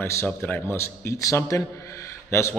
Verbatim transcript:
myself that I must eat something. That's